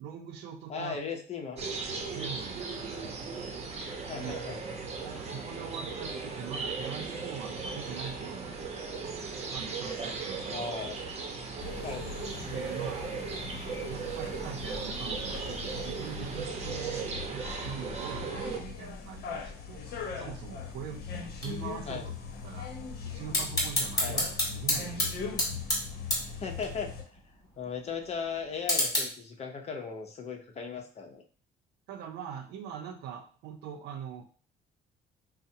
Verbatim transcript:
ロングショートパー。あ、エルエスティー も。はいはいはい。そこで終わったりして、まだドライフォーマットが出てないところなんですよ。まだそのタイプが。ああ。はい。で、まあ、はい、感じで、その、みたいな感じで、そもそもこれを編集回そうと思ったら、普通のパソコンじゃない。編集めちゃめちゃ エーアイ の設置時間かかるものすごいかかりますからね。ただまあ今なんか本当あの